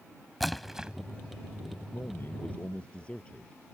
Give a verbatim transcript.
The morning was almost deserted.